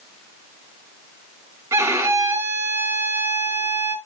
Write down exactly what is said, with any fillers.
(no speech)